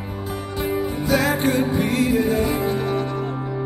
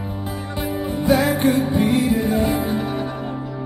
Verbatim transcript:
that could be